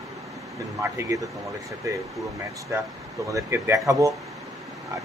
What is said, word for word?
মাঠে গিয়ে তো তোমাদের সাথে পুরো ম্যাচটা তোমাদেরকে দেখাবো। আর